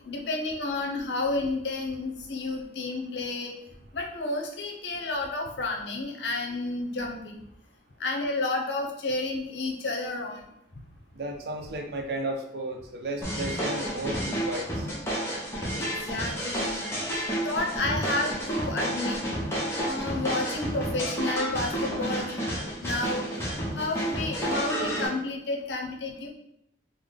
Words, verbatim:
depending on how intense you team play, but mostly it a lot of running and jumping and a lot of cheering each other on. That sounds like my kind of sports. Less pressure, more vibes. Exactly. Thought I have to admit, um, watching professional basketball now, how we how we completed competitive.